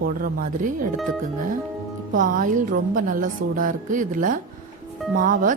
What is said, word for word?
போடுற மாதிரி எடுத்துக்குங்க. இப்போ ஆயில் ரொம்ப நல்லா சூடாக இருக்குது. இதில் மாவை